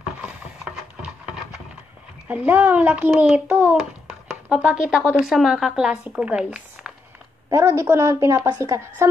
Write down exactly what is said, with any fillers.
Hala, ang laki nito. Papakita ko to sa mga kaklase ko, guys. Pero di ko naman pinapasikat. Sa